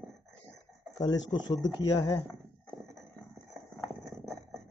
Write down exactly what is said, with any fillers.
कल इसको शुद्ध किया है।